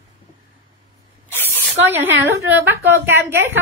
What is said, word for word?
Cô nhận hàng lúc trưa bắt cô cam kết không